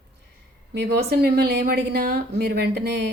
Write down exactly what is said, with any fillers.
మీ person మిమ్మల్ని ఏమడిగినా మీరు వెంటనే